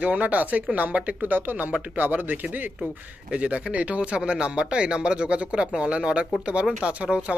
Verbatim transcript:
যে ওনাটা আছে একটু নাম্বারটা একটু দাও তো, নাম্বারটা একটু আবারও দেখিয়ে দিই একটু। এই যে দেখেন এটা হচ্ছে আমাদের নাম্বারটা, এই নাম্বারে যোগাযোগ করে আপনি অনলাইন অর্ডার করতে পারবেন। তাছাড়া হচ্ছে